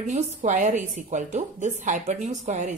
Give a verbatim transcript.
Hypotenuse square is equal to, this hypotenuse square is